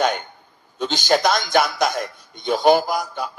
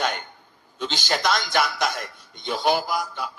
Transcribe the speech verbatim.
जाए, क्योंकि शैतान जानता है यहोवा का